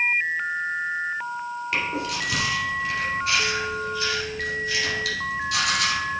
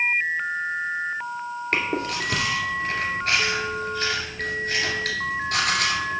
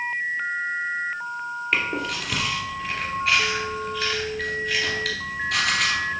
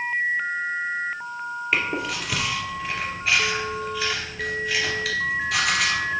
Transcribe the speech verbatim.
(no speech)